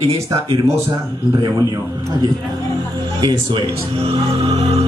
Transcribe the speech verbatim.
en esta hermosa reunión. Eso es.